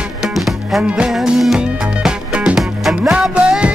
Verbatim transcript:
and then me, and now baby